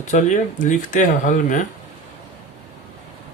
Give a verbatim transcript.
चलिए लिखते हैं हल में।